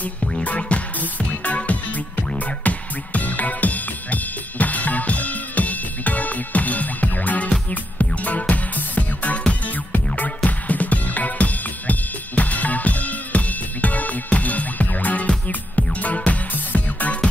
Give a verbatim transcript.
(no speech)